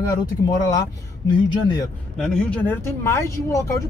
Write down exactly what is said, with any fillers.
Uma garota que mora lá no Rio de Janeiro. No Rio de Janeiro tem mais de um local de